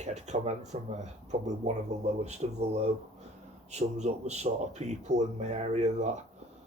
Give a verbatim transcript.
had a comment from a, probably one of the lowest of the low, sums up the sort of people in my area that